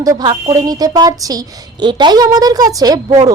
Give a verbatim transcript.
তো ভাগ করে নিতে পারছি, এটাই আমাদের কাছে বড়